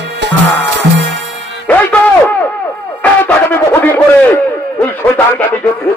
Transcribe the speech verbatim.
এই তো আমি বহুদিন করে এই শয়তানকে আমি যুদ্ধে